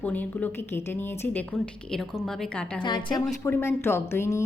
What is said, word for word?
পনিরগুলোকে কেটে নিয়েছি, দেখুন ঠিক এরকমভাবে কাটা হয়েছে। চার চামচ পরিমাণ টক দই নিয়ে